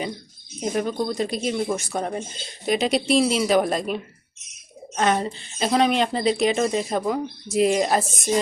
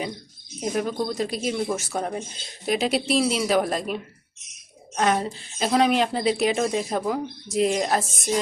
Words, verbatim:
এভাবে কবুতরকে কৃমি কোর্স করাবেন। তো এটাকে তিন দিন দেওয়া লাগে। আর এখন আমি আপনাদেরকে এটাও দেখাবো যে আজ